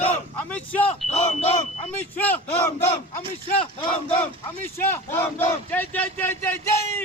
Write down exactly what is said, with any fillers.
Amit Shah, Amit Shah, Amit Shah, Amit Shah, Jai Jai Jai Jai Jai.